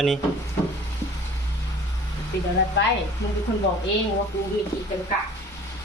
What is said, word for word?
นี่ปิดอะไรไปมึงเป็นคนบอกเองว่ากูมีกิจกรรม